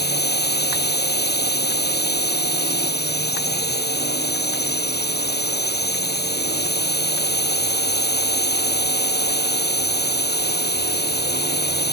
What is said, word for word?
(no speech)